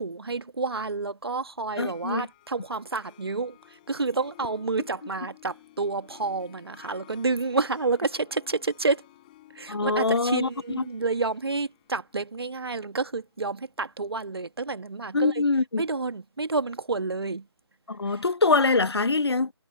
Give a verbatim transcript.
หูให้ทุกวันแล้วก็คอยแบบว่าทำความสะอาดนิ้วก็คือต้องเอามือจับมาจับตัวพอมันนะคะแล้วก็ดึงมาแล้วก็เช็ดเช็ดเช็ดเช็ดเช็ดมันอาจจะชินเลยยอมให้จับเล็บง่ายๆมันก็คือยอมให้ตัดทุกวันเลยตั้งแต่นั้นมาก็เลยไม่โดนไม่โดนมันข่วนเลยอ๋อทุกตัวเลยเหรอคะที่เลี้ยง